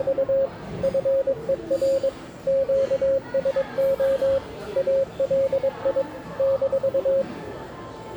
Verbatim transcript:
(no speech)